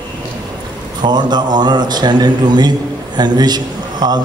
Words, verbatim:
for the honor extended to me and wish all